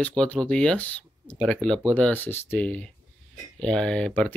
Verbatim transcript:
cuatro días para que la puedas este, eh, partir.